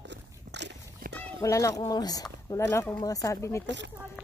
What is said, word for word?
Wala na akong mga wala na akong mga sabi nito.